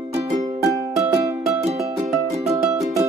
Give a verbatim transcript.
(no speech)